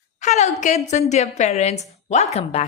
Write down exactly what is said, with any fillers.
Hello, kids and dear parents. Welcome back